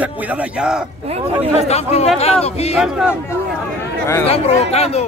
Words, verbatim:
a cuidar allá. Están provocando aquí. Están provocando.